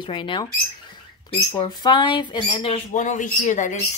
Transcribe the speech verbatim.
right now. Three, four, five. And then there's one over here that is